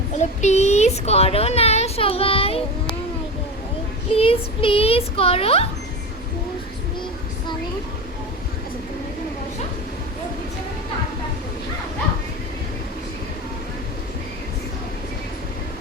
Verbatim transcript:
বলো প্লিজ করো না সবাই, প্লিজ প্লিজ করো।